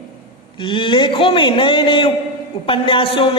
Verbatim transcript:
लेखों में, नए नए उपन्यासों में